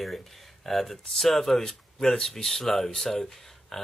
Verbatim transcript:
Uh, the servo is relatively slow, so